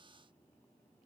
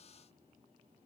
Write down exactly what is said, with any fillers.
(no speech)